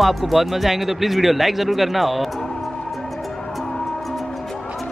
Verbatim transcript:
आपको बहुत मजे आएंगे, तो प्लीज़ वीडियो लाइक ज़रूर करना। और